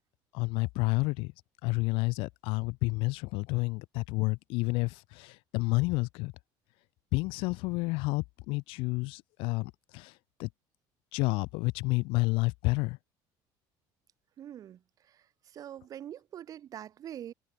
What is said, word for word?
on my priorities. I realized that I would be miserable doing that work even if the money was good. Being self aware helped me choose um, the job which made my life better. Hmm. So when you put it that way,